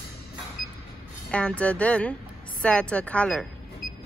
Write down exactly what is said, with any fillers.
and then set a color.